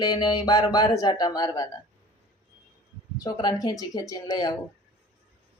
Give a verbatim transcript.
એને બાર બાર જ આટા મારવાના. છોકરાને ખેંચી ખેંચીને લઈ આવો.